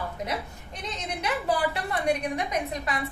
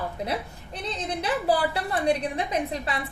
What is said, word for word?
ടോപ്പിന്. ഇനി ഇതിന്റെ ബോട്ടം വന്നിരിക്കുന്നത് പെൻസിൽ പാൻസ്